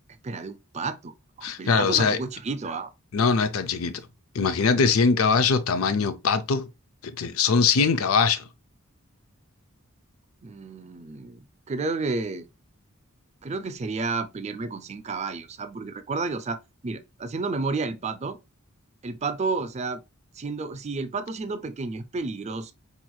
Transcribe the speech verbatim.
Espera, de un pato. Pero claro, o sea, es chiquito, ¿ah? ¿eh? No, no es tan chiquito. Imagínate cien caballos tamaño pato, que te, son cien caballos. Mm, creo que creo que sería pelearme con cien caballos, ¿sabes? Porque recuerda que, o sea, mira, haciendo memoria del pato, el pato, o sea, siendo, si el pato siendo pequeño es peligroso